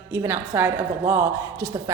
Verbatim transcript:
even outside of the law, just the fact